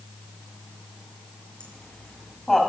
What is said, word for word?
Oh.